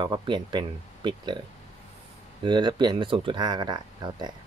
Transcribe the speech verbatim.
เราก็เปลี่ยนเป็นปิดเลยหรือจะเปลี่ยนเป็น ศูนย์จุดห้า ก็ได้แล้วแต่